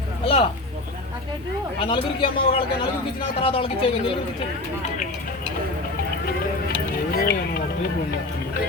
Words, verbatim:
అలా ఆ నలుగురికి అమ్మ వాళ్ళకి నలుగురికి ఇచ్చిన తర్వాత వాళ్ళకి ఇచ్చే నలుగురికి ఇచ్చే